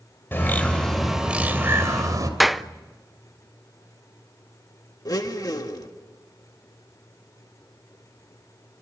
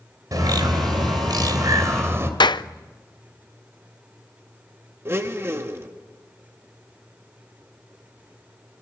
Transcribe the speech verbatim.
(no speech)